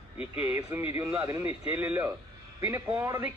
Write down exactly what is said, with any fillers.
ഈ കേസും വിധിയൊന്നും അതിന് നിശ്ചയില്ലല്ലോ. പിന്നെ കോടതി